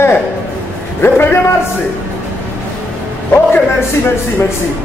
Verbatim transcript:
Reprenez marche. Ok, merci, merci, merci.